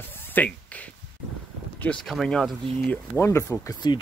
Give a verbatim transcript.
think. Just coming out of the wonderful cathedral